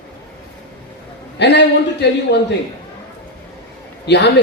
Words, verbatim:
And I want to tell you one thing. यहाँ में